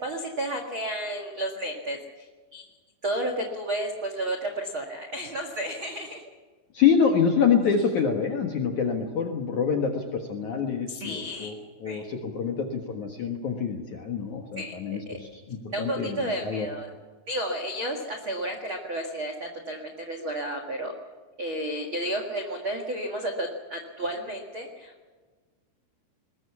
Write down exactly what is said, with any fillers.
Paso si te hackean los lentes y todo lo que tú ves, pues lo ve otra persona. No sé. Sí, no, y no solamente eso que lo vean, sino que a lo mejor roben datos personales y, o, Sí, o se sí, comprometa tu información confidencial, ¿no? O sea, sí, también eso eh, es da un importante poquito de manejarlo. miedo. Digo, ellos aseguran que la privacidad está totalmente resguardada, pero eh, yo digo que el mundo en el que vivimos actu- actualmente